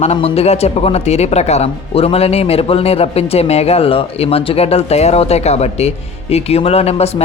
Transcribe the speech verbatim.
మనం ముందుగా చెప్పుకున్న థియరీ ప్రకారం ఉరుములని మెరుపులని రప్పించే మేఘాల్లో ఈ మంచుగడ్డలు తయారవుతాయి కాబట్టి ఈ క్యూములో నింబస్